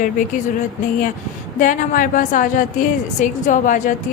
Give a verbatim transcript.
तजर्बे की ज़रूरत नहीं है। दैन हमारे पास आ जाती है सिक्स जॉब आ जाती है